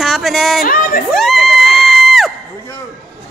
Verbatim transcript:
happening.